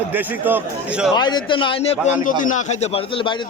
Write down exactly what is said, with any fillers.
দেশি তো বাইরেতে না এনে কম যদি না খাইতে পারে তাহলে বাইরে